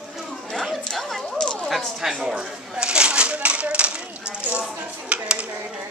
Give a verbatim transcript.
No, it's going. That's ten more.